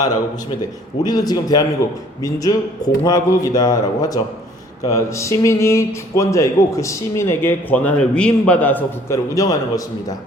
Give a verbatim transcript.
라고 보시면 돼. 우리도 지금 대한민국 민주공화국이다 라고 하죠. 그러니까 시민이 주권자이고 그 시민에게 권한을 위임받아서 국가를 운영하는 것입니다.